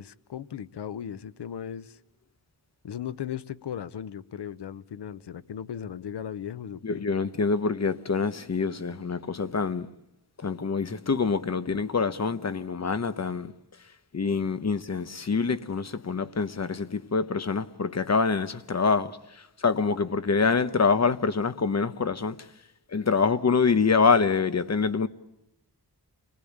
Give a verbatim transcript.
Es complicado y ese tema es, eso no tiene usted corazón, yo creo, ya al final. ¿Será que no pensarán llegar a viejos o Yo, qué? yo no entiendo por qué actúan así, o sea, es una cosa tan, tan como dices tú, como que no tienen corazón, tan inhumana, tan in- insensible que uno se pone a pensar ese tipo de personas porque acaban en esos trabajos. O sea, como que porque le dan el trabajo a las personas con menos corazón, el trabajo que uno diría, vale, debería tener un